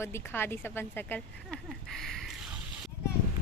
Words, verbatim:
दिखा दी अपन सकल।